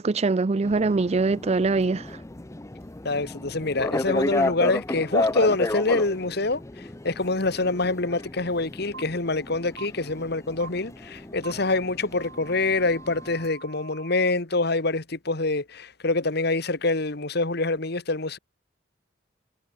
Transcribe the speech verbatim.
Escuchando a Julio Jaramillo de toda la vida. Ah, entonces mira, ese es uno de los lugares que justo donde está el museo, es como una de las zonas más emblemáticas de Guayaquil, que es el malecón de aquí, que se llama el Malecón dos mil. Entonces hay mucho por recorrer, hay partes de como monumentos, hay varios tipos de, creo que también ahí cerca del Museo de Julio Jaramillo está el Museo